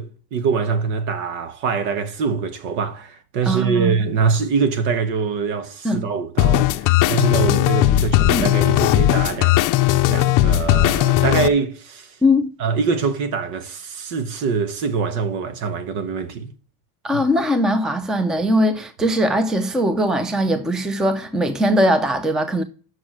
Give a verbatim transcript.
一个晚上可能打坏大概四五个球吧，但是哦，拿是一个球大概就要四到五刀，但是呢，我这个一个球大概就可以打两两个，大概嗯，呃一个球可以打个四次，四个晚上五个晚上吧，应该都没问题。哦，那还蛮划算的，因为就是而且四五个晚上也不是说每天都要打，对吧？可能。